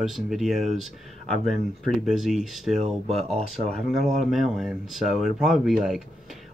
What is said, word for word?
posting videos. I've been pretty busy still, but also I haven't got a lot of mail in, so it'll probably be like